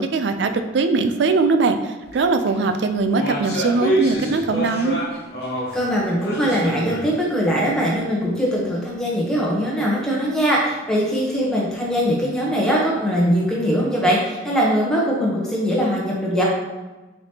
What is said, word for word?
Cái cái hội thảo trực tuyến miễn phí luôn đó bạn, rất là phù hợp cho người mới cập nhật xu hướng cũng như là kết nối cộng đồng. Cơ mà mình cũng hơi là ngại giao tiếp với người lạ đó bạn, nên mình cũng chưa từng thử tham gia những cái hội nhóm nào hết trơn đó nha. Vậy khi khi mình tham gia những cái nhóm này á, có là nhiều kinh nghiệm không nha bạn? Hay là người mới của mình cũng sẽ dễ là hòa nhập được vậy?